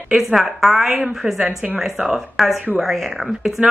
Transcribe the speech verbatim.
is that I am presenting myself as who I am. It's not